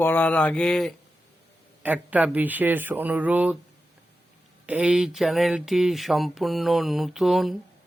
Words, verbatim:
পড়ার আগে একটা বিশেষ অনুরোধ, এই চ্যানেলটি সম্পূর্ণ নতুন।